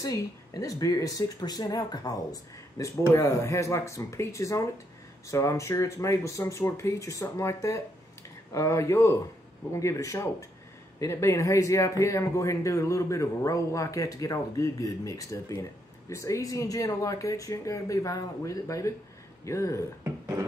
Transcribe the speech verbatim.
see, and this beer is six percent alcohols. This boy uh, has like some peaches on it, so I'm sure it's made with some sort of peach or something like that. Uh, yo, we're going to give it a shot. And it being a hazy I P A, I'm going to go ahead and do a little bit of a roll like that to get all the good good mixed up in it. Just easy and gentle like that. You ain't got to be violent with it, baby. Yeah.